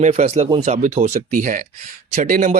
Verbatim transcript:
में फैसला कौन साबित हो सकती है। छठे नंबर